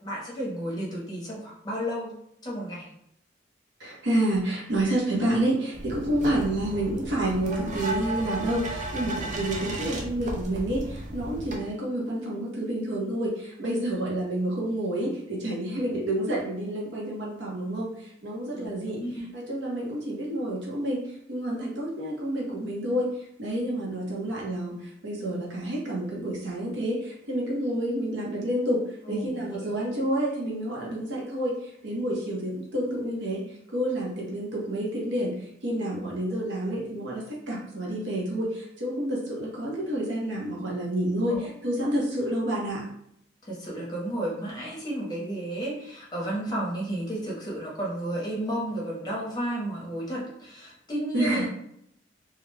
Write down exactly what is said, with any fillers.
Bạn sẽ phải ngồi liền tù tì trong khoảng bao lâu trong một ngày? À, nói thật với bạn ấy, thì cũng không hẳn là mình cũng phải ngồi tập thể như nào đâu, nhưng mà tại vì cái kiểu công việc của mình ấy, nó cũng chỉ là cái công việc văn phòng các thứ bình thường thôi. Bây giờ, gọi là, mình mà không ngồi ấy, thì chả nhẽ mình lại đứng dậy mình đi loanh quanh trong văn phòng, đúng không? Nó cũng rất là dị. Ừm. Nói chung là mình cũng chỉ biết ngồi ở chỗ mình, mình hoàn thành tốt những cái công việc của mình thôi. Đấy, nhưng mà nói tóm lại là bây giờ là cả hết cả một cái buổi sáng như thế, thì mình cứ ngồi mình làm việc liên tục, đến khi Ồ, nào mà giờ ăn hiểu. trưa ấy, thì mình mới, gọi là, đứng dậy thôi. Đến buổi chiều thì cũng tương tự như thế, cứ làm việc liên tục mấy tiếng liền, khi nào mà, gọi, đến giờ làm ấy thì mới, gọi là, xách cặp rồi đi về thôi, chứ cũng không thật sự là có cái thời gian nào mà, gọi là, nghỉ ngơi, Ồ. thư giãn thật sự đâu bạn ạ. Thật sự là cứ ngồi mãi trên một cái ghế ở văn phòng như thế thì thực sự nó còn vừa ê mông rồi còn đau vai, mỏi gối thật. Tuy nhiên